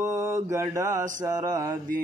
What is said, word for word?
gada saradi